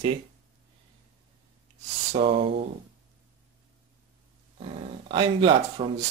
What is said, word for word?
So uh, I'm glad from this